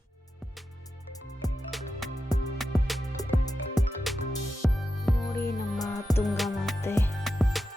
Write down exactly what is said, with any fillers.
ನೋಡಿ ನಮ್ಮ ತುಂಗಾ ಮಾತೆ